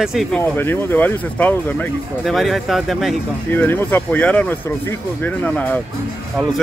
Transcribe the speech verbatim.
No, venimos de varios estados de México. De varios estados de México. Y venimos a apoyar a nuestros hijos, vienen a, la, a los